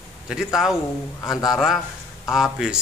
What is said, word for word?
Jadi tahu antara A B C